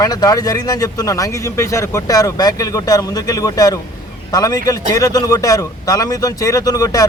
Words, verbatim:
పైన దాడి జరిగిందని చెప్తున్నా. నంగి జింపేశారు, కొట్టారు, బ్యాక్కెళ్ళి కొట్టారు, ముందుకెళ్ళి కొట్టారు, తల మీకెళ్ళి చైర్లతో కొట్టారు, తల మీతో చైర్లతో కొట్టారు.